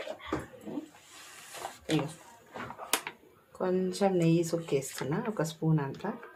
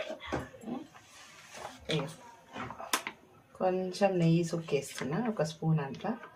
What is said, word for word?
కొంచెం నెయ్యి సుక్కేస్తున్నా, ఒక స్పూన్ అంతా.